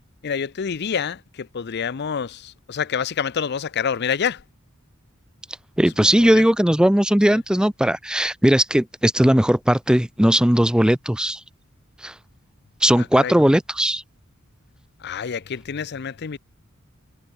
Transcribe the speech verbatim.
Mira, yo te diría que podríamos, o sea, que básicamente nos vamos a quedar a dormir allá. Eh, pues sí, yo digo que nos vamos un día antes, ¿no? Para, mira, es que esta es la mejor parte, no son dos boletos, son Ah, cuatro caray. boletos. Ay, ¿a quién tienes en mente invitar?